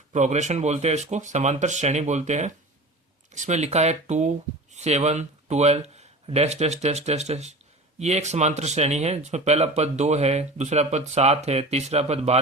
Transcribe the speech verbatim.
Progression बोलते हैं इसको, समांतर श्रेणी बोलते हैं। इसमें लिखा है to seven twelve dash dash dash dash dash, ये एक समांतर श्रेणी है जिसमें पहला पद दो है, दूसरा पद सात है, तीसरा पद बारह